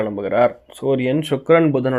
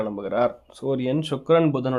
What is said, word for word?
கிளம்புகிறார். சூரியன் சுக்கிரன் புதனுடைய